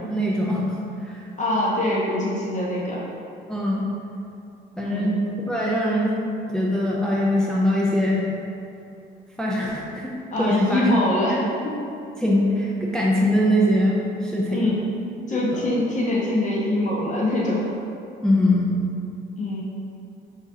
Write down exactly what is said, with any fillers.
那种。啊，对，国庆期的那个。嗯，反正会让人觉得啊，又想到一些发生过啊去发生，emo 了。情感情的那些事情。嗯，就听听着听着 emo 了那种。嗯。嗯。